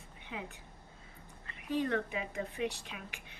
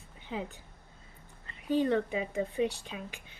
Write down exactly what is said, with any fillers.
head. He looked at the fish tank